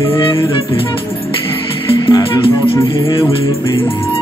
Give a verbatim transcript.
I just want you here with me.